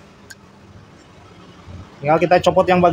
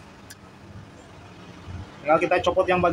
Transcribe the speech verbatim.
Tinggal kita copot yang bagian